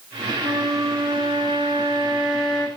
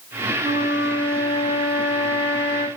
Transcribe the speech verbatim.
(no speech)